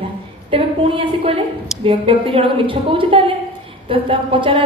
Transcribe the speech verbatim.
तेरे पुणी आसी कहले व्यक्ति जनक मिछ कहूँ तो पचार